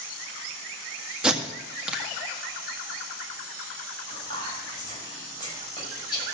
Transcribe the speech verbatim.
R Z D J.